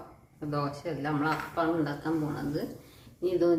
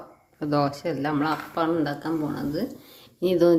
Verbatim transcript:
ദോശയല്ല, നമ്മൾ അപ്പമാണ് ഉണ്ടാക്കാൻ പോണത്. ഇനി ഇതൊന്ന്